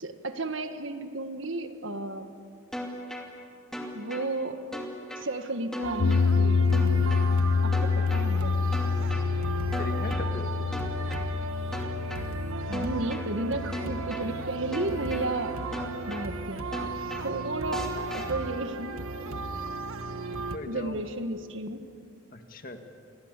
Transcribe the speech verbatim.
च- अच्छा, मैं एक हिंट दूंगी। अ, वो सैफ अली खान की कोई फिल्म है, आपको पता होगा शायद। करीना कपूर। नहीं नहीं, करीना कपूर तो थोड़ी पहली महिला नायक थी, थोड़ा अपर जनरेशन हिस्ट्री में। अच्छा।